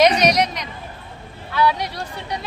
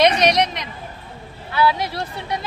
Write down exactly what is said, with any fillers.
ఏం చేయలేదు నేను అవన్నీ చూస్తుంటే